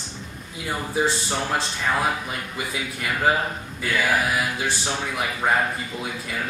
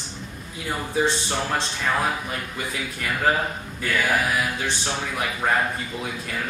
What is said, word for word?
you know, there's so much talent like within Canada, yeah. and there's so many like rad people in Canada